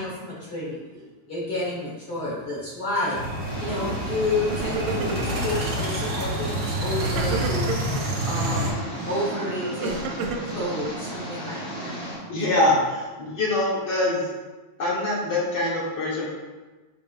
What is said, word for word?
of maturity. You're getting mature. That's why, you know, you tend to over, um, overrated clothes, something like that. Yeah, you know, because I'm not that kind of person.